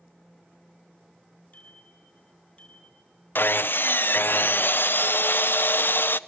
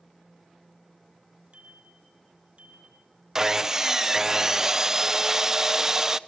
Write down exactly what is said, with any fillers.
(no speech)